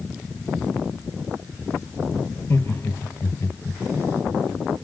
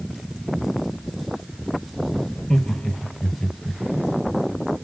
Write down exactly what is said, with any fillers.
(no speech)